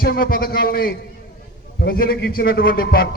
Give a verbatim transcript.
సంక్షేమ పథకాలని ప్రజలకు ఇచ్చినటువంటి పార్టీ.